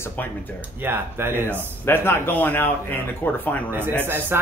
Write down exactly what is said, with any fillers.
disappointment there. Yeah, that you is. Know, that's that not is. going out yeah. in the quarterfinal round. It's, it's, it's not